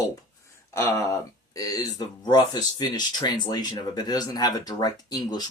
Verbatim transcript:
hope uh, is the roughest Finnish translation of it, but it doesn't have a direct English